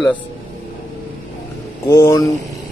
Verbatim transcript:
con